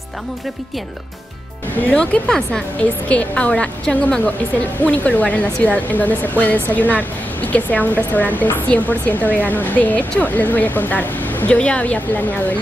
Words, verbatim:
estamos repitiendo. Lo que pasa es que ahora Chango Mango es el único lugar en la ciudad en donde se puede desayunar y que sea un restaurante cien por ciento vegano. De hecho, les voy a contar, yo ya había planeado el